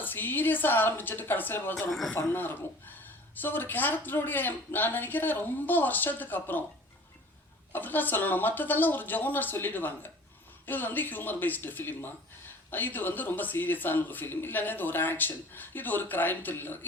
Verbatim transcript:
சீரியஸாக ஆரம்பிச்சுட்டு கடைசியில் பார்த்தா ரொம்ப ஃபன்னாக இருக்கும். ஸோ ஒரு கேரக்டருடைய நான் நினைக்கிறேன் ரொம்ப வருஷத்துக்கு அப்புறம் அப்படி தான் சொல்லணும். மற்றதெல்லாம் ஒரு ஜோனர் சொல்லிவிடுவாங்க, இது வந்து ஹியூமர் பேஸ்டு ஃபிலிமா, இது வந்து ரொம்ப சீரியஸான ஒரு ஃபிலிம், இல்லைன்னா இது ஒரு ஆக்ஷன், இது ஒரு க்ரைம் த்ரில்லர்.